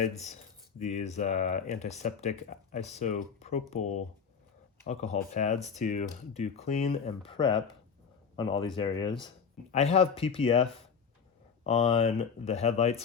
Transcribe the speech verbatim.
these uh, antiseptic isopropyl alcohol pads to do clean and prep on all these areas. I have P P F on the headlights